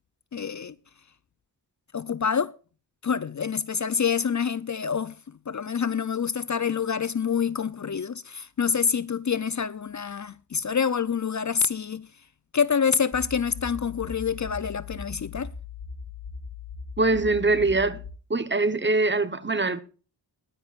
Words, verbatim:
eh, ocupado, por, en especial si es una gente, o por lo menos a mí no me gusta estar en lugares muy concurridos. No sé si tú tienes alguna historia o algún lugar así que tal vez sepas que no es tan concurrido y que vale la pena visitar. Pues en realidad, uy, es, eh, Alba- bueno,